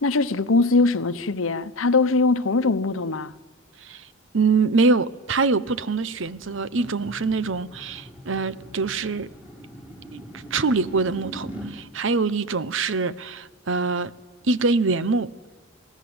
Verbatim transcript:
那这几个公司有什么区别？它都是用同一种木头吗？嗯，没有，它有不同的选择，一种是那种，呃，就是处理过的木头，还有一种是，呃，一根原木。